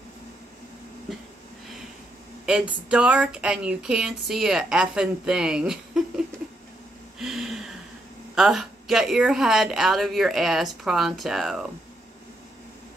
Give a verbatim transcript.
It's dark and you can't see a effing thing. uh, get your head out of your ass pronto.